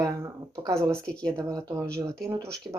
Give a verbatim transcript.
Показувала, скільки я давала того желатину, трошки